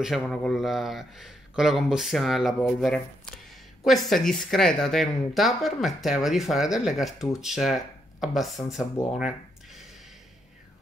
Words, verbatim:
Procedevano con la, con la combustione della polvere. Questa discreta tenuta permetteva di fare delle cartucce abbastanza buone.